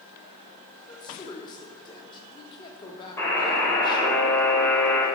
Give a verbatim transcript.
Seriously, Dad, we can't go back.